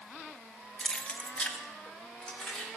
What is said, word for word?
(no speech)